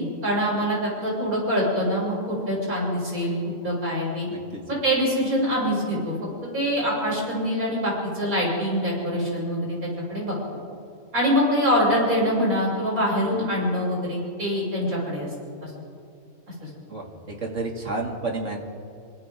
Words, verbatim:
कारण आम्हाला त्यातलं थोडं कळतं ना, मग कुठलं छान दिसेल, कुठलं काय नाही. नक्कीच. मग ते डिसिजन आम्हीच घेतो. फक्त ते आकाशकंदील आणि बाकीचं लाइटिंग, डेकोरेशन वगैरे त्याच्याकडे बघतात. आणि मग काही ऑर्डर देणं म्हणा किंवा बाहेरून आणणं वगैरे ते त्यांच्याकडे असतं असं. असं सगळं. वाह! एकंदरीत छानपणे मॅ